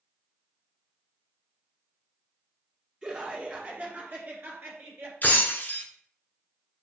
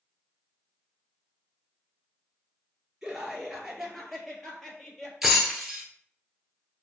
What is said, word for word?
Ai, ai, ai, ai, ai.